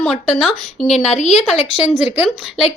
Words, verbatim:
மட்டும்தான் இங்கே நிறைய கலெக்ஷன்ஸ் இருக்குது. லைக்